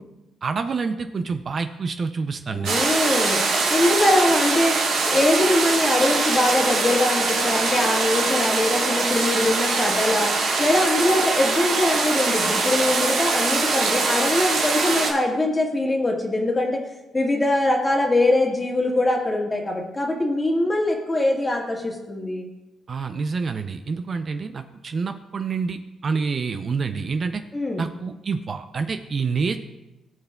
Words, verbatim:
అడవులంటే కొంచెం బా ఎక్కువ ఇష్టం చూపిస్తాను నేను. ఓహ్! ఎందుకలా? అంటే ఏది మిమ్మల్ని అడవికి బాగా దగ్గరగా అనిపిచ్చాయి? అంటే ఆ నేచరా? లేదంటే ఇప్పుడు మీరున్న కథలా? లేదా అందులో ఒక అడ్వెంచర్ అనేది ఉండిద్ది. ఇప్పుడు మీరు మిగతా అన్నిటికంటే అడవిలో ఇంకొంచెం మీకు ఆ అడ్వెంచర్ ఫీలింగ్ వచ్చిద్ది. ఎందుకంటే వివిధ రకాల వేరే జీవులు కూడా అక్కడ ఉంటాయి కాబట్టి. కాబట్టి మిమ్మల్ని ఎక్కువ ఏది ఆకర్షిస్తుంది? ఆ! నిజంగానండి. ఎందుకు అంటే అండి, నాకు చిన్నప్పటి నుండి అని ఉందండి. ఏంటంటే, హ్మ్. నాకు ఈ వా అంటే ఈ నే